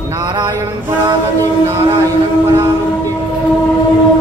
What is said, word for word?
नारायणं परागतिं नारायणं परागतिं